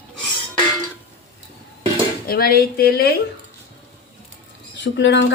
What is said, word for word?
এবার এই তেলেই শুকনো লঙ্কা